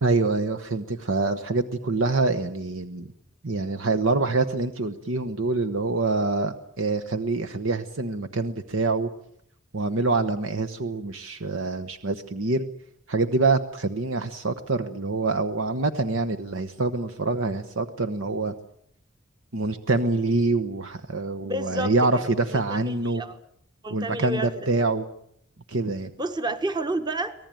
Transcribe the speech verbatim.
ايوه ايوه فهمتك. فالحاجات دي كلها يعني، يعني الح- الاربع حاجات اللي انتي قلتيهم دول اللي هو آه، خليه خليه يحس ان المكان بتاعه، واعمله على مقاسه، مش آه، مش مقاس كبير. الحاجات دي بقى تخليني احس اكتر اللي هو، او عامة يعني اللي هيستخدم الفراغ هيحس اكتر ان هو منتمي ليه، وح- بالظبط ويعرف كده، يدافع منتمي ليه، عنه، اه، منتمي ليه والمكان ده ويعرف يدافع. بتاعه كده يعني. بص بقى، في حلول بقى